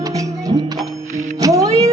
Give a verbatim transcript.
होईल